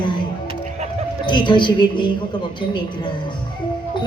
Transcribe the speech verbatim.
ได้ที่ทั้งชีวิตนี้เขากระบอกฉันมีตรา